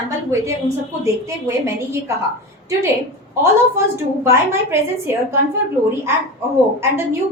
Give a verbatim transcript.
हुए थे उन सबको देखते हुए मैंने ये कहा, today all of us do by my presence here confer glory and hope and the new